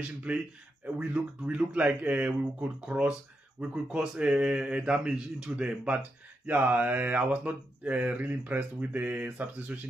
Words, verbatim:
play, we looked we looked like uh, we could cross we could cause a uh, damage into them. But yeah, uh, I was not uh, really impressed with the substitution.